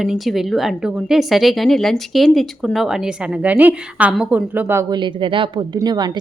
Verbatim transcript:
నుంచి వెళ్ళు అంటూ ఉంటే, సరే కానీ లంచ్కి ఏం తెచ్చుకున్నావు అనేసి అనగానే, ఆ అమ్మకు ఒంట్లో బాగోలేదు కదా, పొద్దున్నే వంట